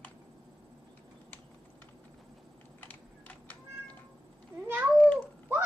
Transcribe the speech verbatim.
No.